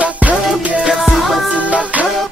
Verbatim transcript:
my cup. Let's see what's in my cup.